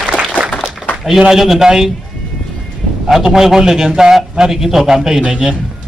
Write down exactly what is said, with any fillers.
Ayo najo ngendai atu mai golle genta nari kito campaign enye